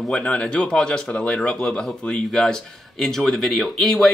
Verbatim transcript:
whatnot. I do apologize for the later upload, but hopefully you guys enjoy the video anyway.